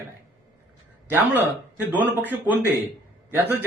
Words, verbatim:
त्यामुळं हे दोन पक्ष कोणते याचं